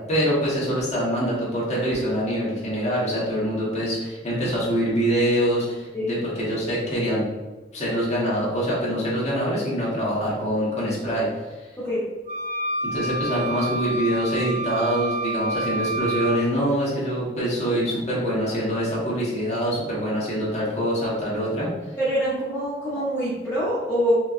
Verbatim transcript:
Pero pues eso lo estaban mandando por televisión a nivel general, o sea, todo el mundo pues empezó a subir videos de porque ellos se querían ser los ganadores, o sea, pues no ser los ganadores, sino a trabajar con, con Sprite. Entonces empezaron como a subir videos editados, digamos, haciendo explosiones. No, es que yo pues soy súper buena haciendo esta publicidad, súper buena haciendo tal cosa o tal otra. Pero eran como, como muy pro o